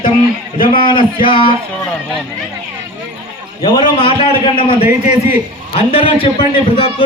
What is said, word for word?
ఎవరు మాట్లాడకండి అమ్మా దయచేసి అందరూ చెప్పండి ప్రతి ఒక్కరు